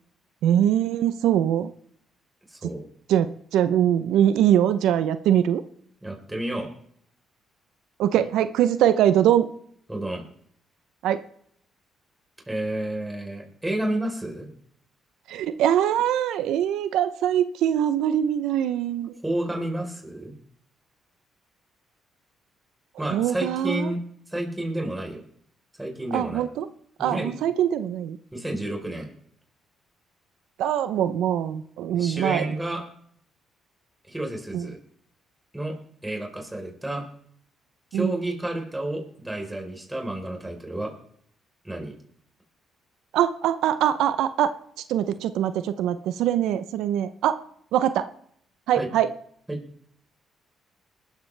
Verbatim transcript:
ええ、そう。じそじゃ、じゃ、うん、いいいいよ。じゃあやってみる？う。やってみよ ?OK。はい、クイズ大会ドドン。う。どどん。はい。えー、映画見ます？いやー、映画最近あんまり見ない。邦画見ます？まあ、邦最画。近、最近でもないよ。最近であ、もない。本当？あ、もうにせん、最近でもない。にせんじゅうろくねん。あ、もう、もう、うん、主まあ、演が広瀬すうん、ずの映画化された競うん。技カルタを題材にした漫画のタイトルは何？あ、あ、あ、あ、あ、あ、あ、ちょっと待って、ちょっと待って、ちょっと待って。それね、それね。あ、わかった。はい、はい。はい。はい。